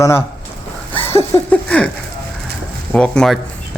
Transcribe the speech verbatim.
Sana. Walkmart.